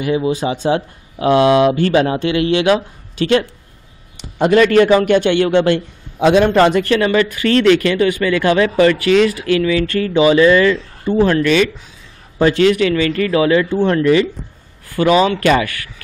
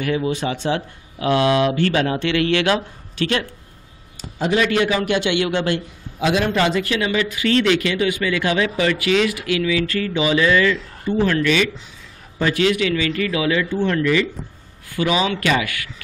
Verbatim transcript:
है वो साथ साथ भी बनाते रहिएगा, ठीक है। अगला टी अकाउंट क्या चाहिए होगा भाई, अगर हम ट्रांजैक्शन नंबर थ्री देखें तो इसमें लिखा हुआ है purchased inventory dollar two hundred, purchased inventory dollar two hundred from cash.